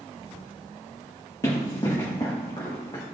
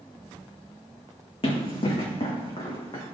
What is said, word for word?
(no speech)